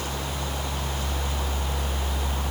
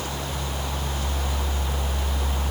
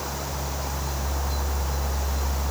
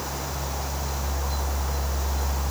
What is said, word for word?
(no speech)